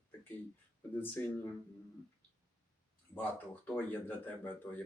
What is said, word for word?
такий в медицині батл, хто є для тебе, то є